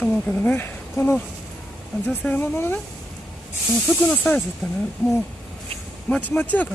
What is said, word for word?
と思うけどね、この女性もののね、服のサイズってね、もうまちまちやから